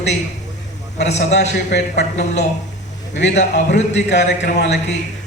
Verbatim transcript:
మరి సదాశివపేట పట్టణంలో వివిధ అభివృద్ధి కార్యక్రమాలకి